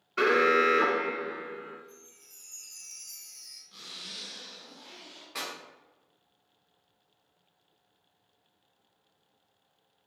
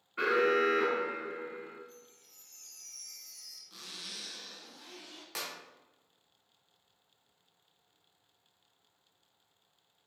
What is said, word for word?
(no speech)